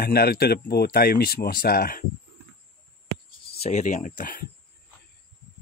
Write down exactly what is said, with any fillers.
Narito na po tayo mismo sa sa area ito.